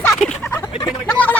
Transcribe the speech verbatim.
Nakuha ko